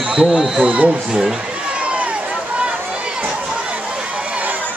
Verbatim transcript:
Goal for Roseville.